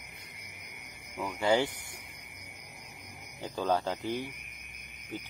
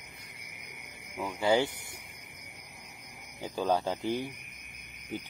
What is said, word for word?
Oh guys, itulah tadi video